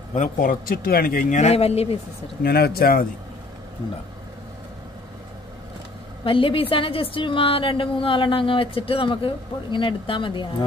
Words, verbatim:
അത് കുറച്ചിട്ട് കാണിക്കാം. ഇങ്ങനെ വലിയ പീസസ് ഇങ്ങനെ വെച്ചാൽ മതി. വലിയ പീസാണ് ജസ്റ്റ് ചുമ്മാ രണ്ട് മൂന്ന് നാലെണ്ണം അങ്ങ് വെച്ചിട്ട് നമുക്ക് ഇങ്ങനെ എടുത്താൽ മതിയാണ്.